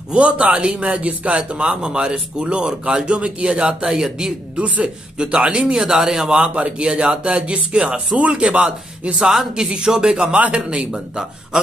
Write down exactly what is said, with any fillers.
वो तालीम है जिसका एहतमाम हमारे स्कूलों और कॉलेजों में किया जाता है या दूसरे जो तालीमी अदारे हैं वहां पर किया जाता है, जिसके हसूल के बाद इंसान किसी शोबे का माहिर नहीं बनता।